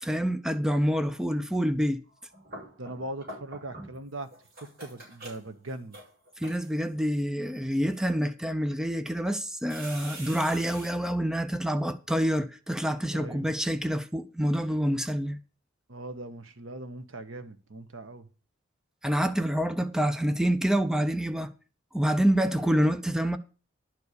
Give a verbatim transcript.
فاهم، قد عماره فوق فوق البيت. ده انا بقعد اتفرج على الكلام ده على التيك توك بت- ب- بتجنن. في ناس بجد غيتها انك تعمل غيه كده، بس آه، دور عالي قوي قوي قوي انها تطلع بقى تطير، تطلع تشرب كوبايه شاي كده فوق، الموضوع بيبقى مسلي. اه ده مش، لا ده ممتع جامد، ممتع قوي. انا قعدت في الحوار ده بتاع سنتين كده، وبعدين ايه بقى، وبعدين بعت كله، انا قلت تمام.